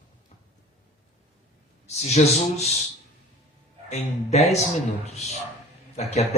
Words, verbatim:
Se Jesus, em dez minutos, daqui a